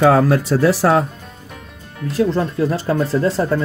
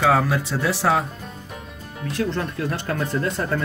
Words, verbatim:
Mercedesa. Widzicie urządki, oznaczka Mercedesa, tam